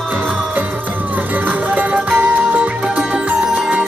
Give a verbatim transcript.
(no speech)